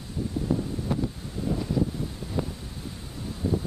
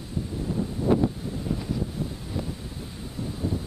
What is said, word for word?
(no speech)